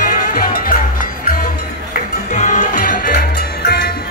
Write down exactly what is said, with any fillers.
(no speech)